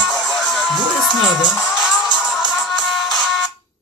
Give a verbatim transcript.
Bu esnada